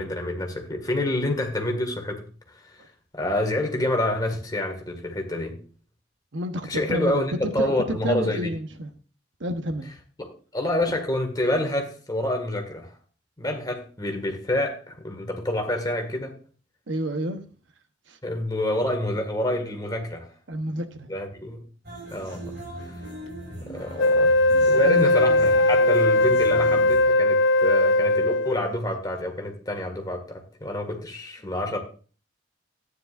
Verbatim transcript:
انت رميت نفسك فيه، فين اللي انت اهتميت بيه بصحتك؟ آه زعلت جامد على نفسي يعني في في الحته دي. ما انت كنت شيء حلو بتعمل قوي ان انت كنت بت... كنت تطور مهاره بتعمل زي ايه؟ مش دي. فاهم. كنت قاعد بتعمل ايه؟ والله يا باشا كنت بلهث وراء المذاكره، بلهث بال- بالفاء وانت بتطلع فيها لسانك كده، ايوه ايوه. وراء المذا... وراء المذاكره المذاكره. زي ما بيقولوا. اه والله. آه، ويا ريتنا سرحنا، حتى البنت اللي انا حبيتها كانت آه، كانت الاولى على الدفعه بتاعتي، او كانت الثانيه على الدفعه بتاعتي، وانا ما كنتش من عشرة